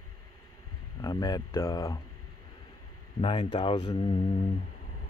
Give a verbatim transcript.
I'm at uh, nine thousand